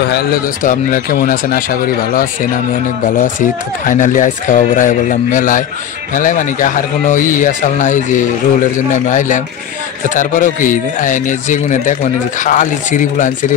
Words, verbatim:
Hello দোস্ত, আপনারা কেমন আছেন? আশা করি ভালো আছেন। আমি অনেক ভালো আছি। তো ফাইনালি আইস খাওয়া পড়ায় বললাম মেলায় মেলায় মানে কি আহার কোনো ই আসাল নাই যে রোলের জন্য আমি আইলাম। তো তারপরেও কি যে গুণে দেখ মানে যে খালি চিড়ি বুলান চিড়ি